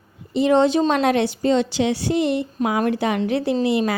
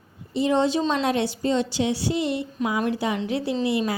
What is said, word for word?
ఈరోజు మన రెసిపీ వచ్చేసి మామిడి తాండ్రి. దీన్ని